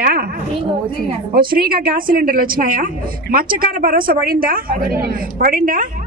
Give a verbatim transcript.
ఫ్రీగా గ్యాస్ సిలిండర్లు వచ్చినాయా? మత్స్యకార భరోసా పడిందా? పడిందా?